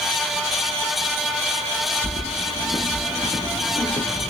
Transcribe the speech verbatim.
(no speech)